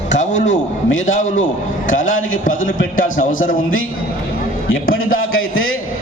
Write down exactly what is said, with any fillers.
కవులు మేధావులు కళానికి పదును పెట్టాల్సిన అవసరం ఉంది. ఎప్పటిదాకైతే